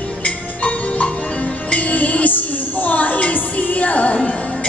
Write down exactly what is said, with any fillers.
伊是我一生。